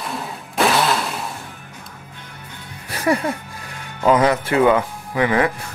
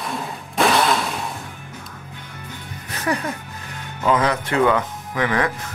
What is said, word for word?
I'll have to, uh, wait a minute.